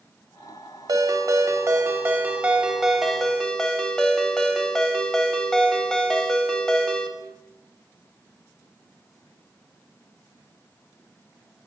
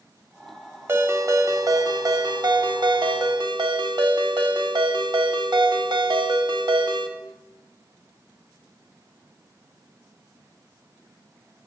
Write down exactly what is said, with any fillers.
(no speech)